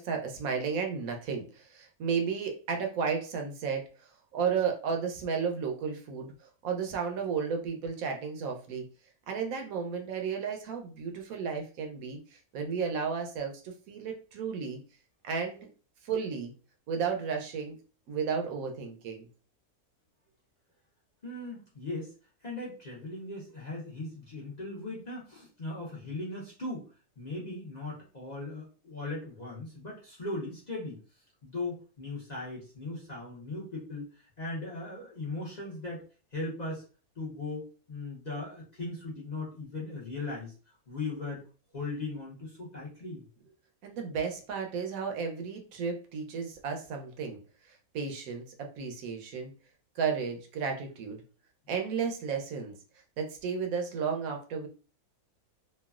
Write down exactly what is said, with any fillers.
sta- smiling at nothing. Maybe at a quiet sunset, or, a, or the smell of local food, or the sound of older people chatting softly. And in that moment, I realized how beautiful life can be when we allow ourselves to feel it truly and fully without rushing, without overthinking. Hmm, yes, and uh, traveling is, has his gentle way na, uh, of healing us too. Maybe not all uh, all at once, but slowly, steady. Though new sights, new sound, new people, and uh, emotions that help us to go mm, the things we did not even realize we were holding on to so tightly. And the best part is how every trip teaches us something: patience, appreciation, courage, gratitude, endless lessons that stay with us long after